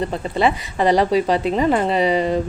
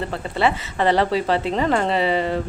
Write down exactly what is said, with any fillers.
பக்கத்தில் அதெல்லாம் போய் பார்த்திங்கன்னா நாங்கள்